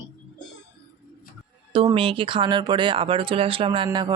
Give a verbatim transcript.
তো মেয়েকে খাওয়ানোর পরে আবারও চলে আসলাম রান্নাঘর।